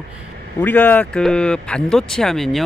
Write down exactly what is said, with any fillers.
우리가 그 반도체 하면요